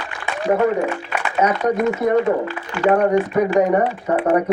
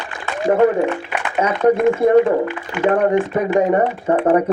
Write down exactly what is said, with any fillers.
দেখো বেটা, একটা জিনিস কি জানো তো, যারা রেসপেক্ট দেয় না তারা